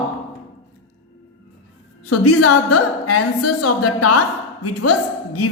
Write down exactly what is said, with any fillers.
So these are the answers of the task which was given.